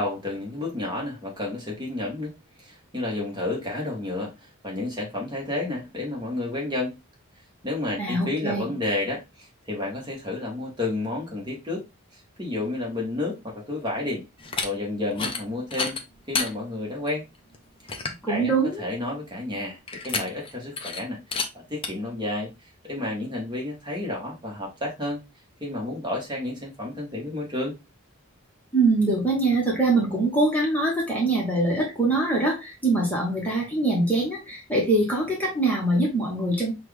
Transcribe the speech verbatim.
đầu từ những bước nhỏ nè, và cần cái sự kiên nhẫn nữa, như là dùng thử cả đầu nhựa và những sản phẩm thay thế nè, để mà mọi người quen dần. Nếu mà chi À, phí là OK. vấn đề đó, thì bạn có thể thử là mua từng món cần thiết trước, ví dụ như là bình nước hoặc là túi vải đi, rồi dần dần mà mua thêm khi mà mọi người đã quen. Cũng Bạn á, có đúng. thể nói với cả nhà về cái lợi ích cho sức khỏe nè và tiết kiệm lâu dài, để mà những thành viên á, thấy rõ và hợp tác hơn khi mà muốn đổi sang những sản phẩm thân thiện với môi trường. Ừm, được đó nha. Thật ra mình cũng cố gắng nói với cả nhà về lợi ích của nó rồi đó, nhưng mà sợ người ta thấy nhàm chán á. Vậy thì có cái cách nào mà giúp mọi người trong